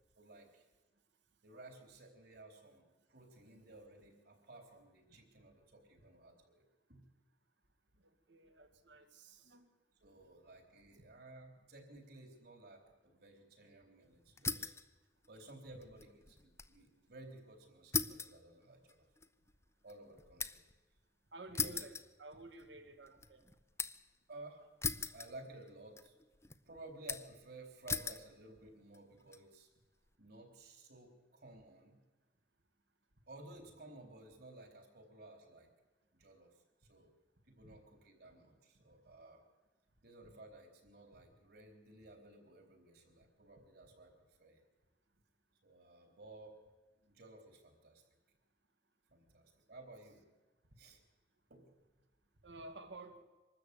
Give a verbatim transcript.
But like the rice will certainly have some protein in there already, apart from the chicken or the turkey you're going to add to it. Okay, that's nice. So like it, uh, technically it's not like a vegetarian meal, it's just, but it's something everybody eats. It's very difficult to know somebody that doesn't like jollof all over the country. How would you like? How would you rate it on ten? Uh, I like it a lot. Probably I prefer fried rice a little bit more because it's not so common. Although it's common, but it's not like as popular as like jollof. So people don't cook it that much. So uh, based on the fact that it's not like readily available everywhere, so like probably that's why I prefer it. So uh, but jollof is fantastic, fantastic. How about you? Uh, about